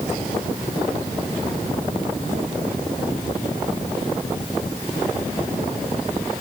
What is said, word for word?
(no speech)